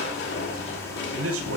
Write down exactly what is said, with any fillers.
In this way,